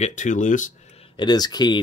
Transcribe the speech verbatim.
get too loose, it is key